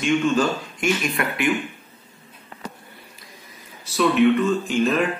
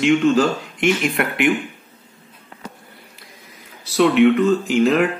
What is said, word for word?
due to the ineffective. So due to inert